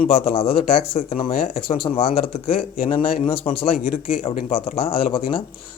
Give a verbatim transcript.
பார்த்தலாம். அதாவது டேக்ஸுக்கு நம்ம எக்ஸ்பென்ஷன் வாங்குறதுக்கு என்னென்ன இன்வெஸ்ட்மெண்ட்ஸ்லாம் இருக்குது அப்படின்னு பார்த்துடலாம். அதில் பார்த்திங்கன்னா